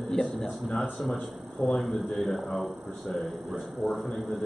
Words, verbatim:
Yes and no. Not so much pulling the data out per se, it's orphaning the